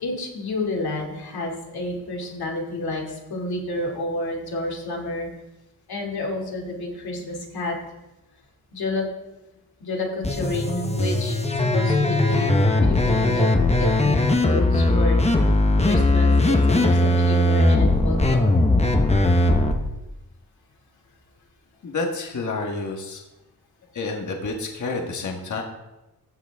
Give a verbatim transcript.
Each Uliland has a personality like Spoon Litter or George Slammer, and they're also the big Christmas cat, Jula Julacoturine, which supposedly believe that it codes word Christmas. It's a mix of humor and folklore. That's hilarious and a bit scary at the same time.